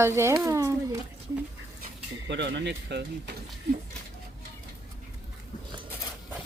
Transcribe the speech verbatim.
dễ mà có đồ nó nít hơn